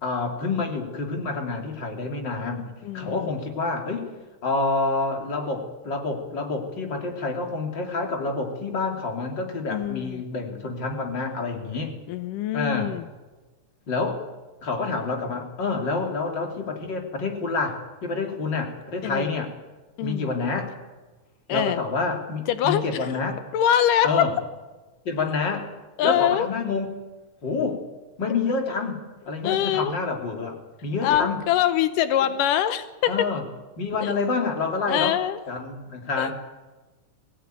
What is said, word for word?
อ่าเพิ่งมาอยู่คือเพิ่งมาทำงานที่ไทยได้ไม่นานอืเขาก็คงคิดมว่าเฮ้ยเอ่อระบบระบบระบบที่ประเทศไทยก็คงคล้ายๆกับระบบที่บ้านเขามันก็คือแบอืบมีแบ่งมชนชั้นวรรณะอะไรอย่างนี้อือ่ามแล้วเขาก็ถามเรากลับมาเออแล้วแล้วแล้วที่ประเทศประเทศคุณล่ะที่ประเทศคุณน่ะประเทศอือฮึไทยเนี่ยอืมมีกี่วรรณะเออเราก็ตอบว่ามีเจ็ดวัน มีเจ็ดวรรณะ ว่าแล้เอวอเจ็ดวันนะเอแล้วเขาก็อทำหน้างงโหไม่มีเยอะจังอะไรเอเงี้ยคือทำหน้าอแบบเวอร์อะมีเยอะอ้าวจังก็เรามีเจ็ดวันนะเออมีวันอะไรบ้างอะเราก็ไล่เนาะเออจันทร์อังคาร